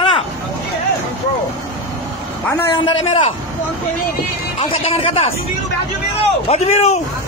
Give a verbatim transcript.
Mana? Mana yang dari merah? Angkat tangan ke atas. Baju biru, baju biru. Baju biru.